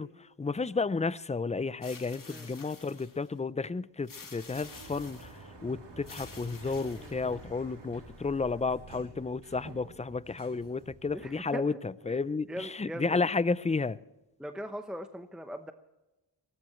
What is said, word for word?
وما فيهاش بقى منافسة ولا أي حاجة، يعني أنتم بتجمّعوا target بتاع تبقوا داخلين ت ت تhave fun وتضحك وهزار وبتاع وتحاولوا تموتوا تترولوا على بعض، تحاول تموت صاحبك وصاحبك يحاول يموتك كده، فدي حلاوتها فاهمني؟ جامد دي جامد. أحلى حاجة فيها. لو كده خلاص يا باشا ممكن ابقى ابدا